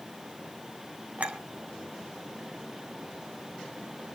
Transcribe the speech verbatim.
(no speech)